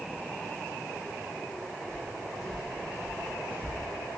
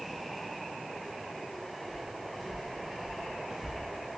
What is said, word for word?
(no speech)